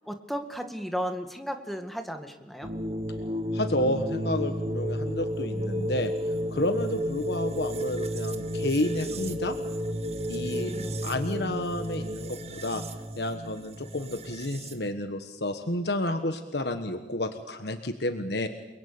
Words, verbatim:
'어떡하지?' 이런 생각들은 하지 않으셨나요? 하죠. 생각을 분명히 한 적도 있는데 그럼에도 불구하고 아무래도 그냥 개인의 성장이 음. 안일함에 있는 것보다 그냥 저는 쪼끔 더 '비즈니스맨으로서 성장을 하고 싶다.'라는 욕구가 더 강했기 때문에